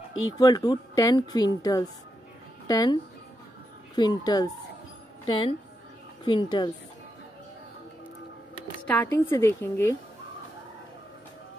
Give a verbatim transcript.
equal to ten quintals. ten quintals. ten quintals. Starting से देखेंगे